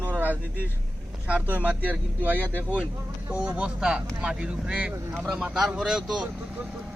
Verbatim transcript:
রাজনীতির স্বার্থ মাতিয়ার কিন্তু আইয়া দেখুন ও অবস্থা মাটির উপরে আমরা মাথার পরেও তো